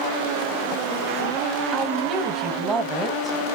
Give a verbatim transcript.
I knew he'd love it.